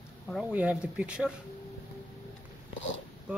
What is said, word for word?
Alright, we have the picture.